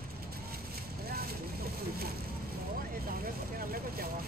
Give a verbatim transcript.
Ayan, dito po. Oo, eh, sabi ko, tinabla ko siya.